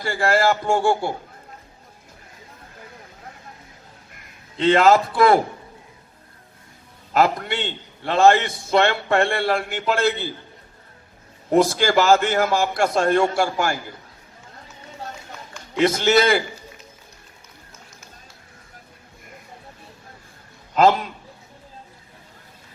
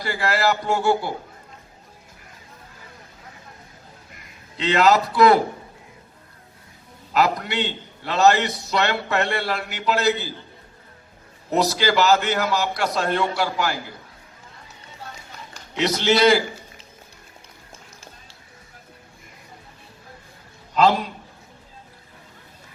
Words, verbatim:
के गए आप लोगों को कि आपको अपनी लड़ाई स्वयं पहले लड़नी पड़ेगी, उसके बाद ही हम आपका सहयोग कर पाएंगे। इसलिए हम